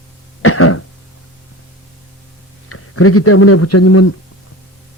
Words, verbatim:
그렇기 때문에 부처님은